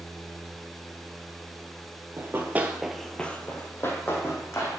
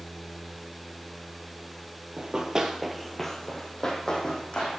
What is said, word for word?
(no speech)